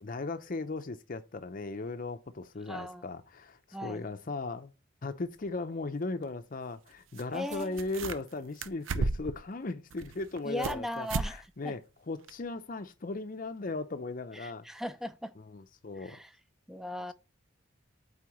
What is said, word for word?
大学生同士で付き合ったらね、いろいろなことをするじゃないですあか。あ、それはい。がさ、立て付けがもうひどいからさ、ガラスが揺ええるのはさ、ミシミシするちょっと勘弁してくれと思いなが嫌だ。らさ、ね、こっちはさ、独り身なんだよと思いながら、うん、そう。うわ